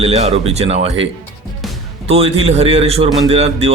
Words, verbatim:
आरोपीचे नाव आहे. तो येथील हरिहरेश्वर मंदिरात दिवा